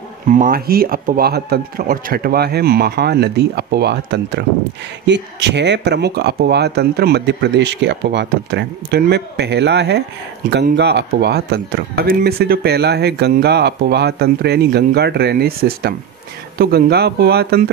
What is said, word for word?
माही अपवाह तंत्र और छठवां है महानदी अपवाह तंत्र। ये छह प्रमुख अपवाह तंत्र मध्य प्रदेश के अपवाह तंत्र हैं। तो इनमें पहला है गंगा अपवाह तंत्र। अब इनमें से जो पहला है गंगा अपवाह तंत्र यानी गंगा ड्रेनेज सिस्टम, तो गंगा अपवाह तंत्र